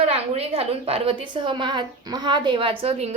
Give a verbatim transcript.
रांगोळी घालून पार्वतीसह महा महादेवाचं लिंग